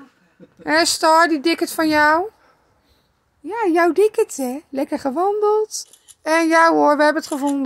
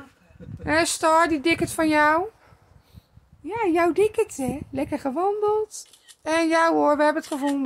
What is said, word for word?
Hé, Star, die dikkerd van jou? Ja, jouw dikkerd, hè? Lekker gewandeld. En ja hoor, we hebben het gevonden.